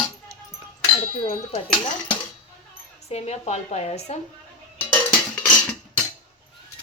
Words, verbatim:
அடுத்தது வந்து பார்த்திங்கன்னா சேமியா பால் பாயாசம்.